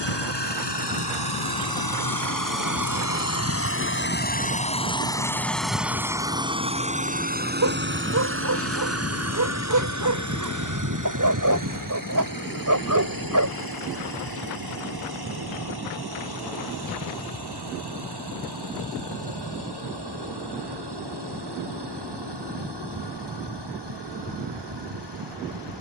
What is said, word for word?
(no speech)